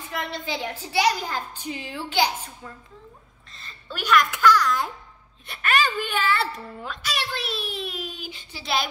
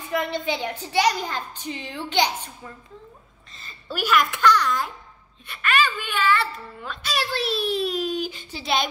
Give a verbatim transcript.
Growing a video. Today we have two guests. We have Kai and we have Ansley. Today